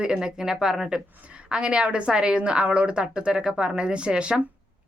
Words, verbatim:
എന്നൊക്കെ ഇങ്ങനെ പറഞ്ഞിട്ട് അങ്ങനെ അവിടെ സരയുന്നു അവളോട് തട്ടുത്തരൊക്കെ പറഞ്ഞതിന് ശേഷം